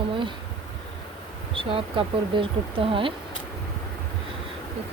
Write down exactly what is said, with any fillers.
সময় সব কাপড় বের করতে হয়।